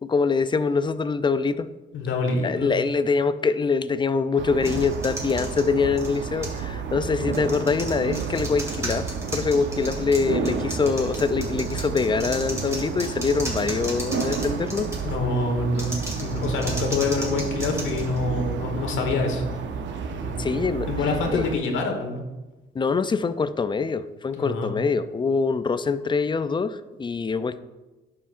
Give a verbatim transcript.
o como le decíamos nosotros, el Daulito. Le, Daulito. le teníamos que, le teníamos mucho cariño, esta fianza tenían en el liceo. No sé si te acordás una vez que el Guayquilaf, profe Guayquilaf le, le quiso, o sea, le, le quiso pegar al Daulito y salieron varios a defenderlo. No, no, o sea, nunca tuve con el Guayquilaf y no, no sabía eso. Sí, fue la antes de que llegara. No, no, sí fue en cuarto medio, fue en cuarto no. medio. Hubo un roce entre ellos dos y el Guayquilaf